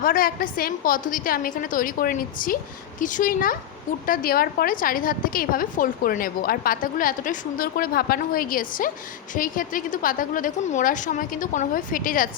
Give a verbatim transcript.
আবারও একটা সেম পদ্ধতিতে আমি এখানে তৈরি করে নিচ্ছি। কিছুই না, পুরটা দেওয়ার পরে চারিধার থেকে এইভাবে ফোল্ড করে নেব। আর পাতাগুলো এতটাই সুন্দর করে ভাপানো হয়ে গিয়েছে, সেই ক্ষেত্রে কিন্তু পাতাগুলো দেখুন মোড়ার সময় কিন্তু কোনোভাবে ফেটে যাচ্ছে